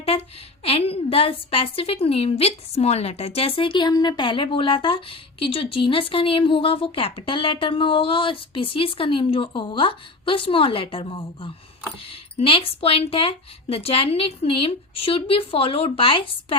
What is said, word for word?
Letter and the specific name with small letter. जैसे कि हमने पहले बोला था कि जो जीनस का नेम होगा वो कैपिटल लेटर में होगा और स्पीसीज का नेम जो होगा वो स्मॉल लेटर में होगा। नेक्स्ट पॉइंट है the generic name should be followed by